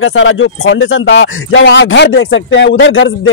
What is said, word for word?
का सारा जो फाउंडेशन था, या वहाँ घर देख सकते हैं, उधर घर